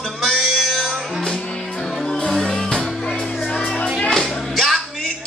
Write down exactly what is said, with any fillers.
The man got me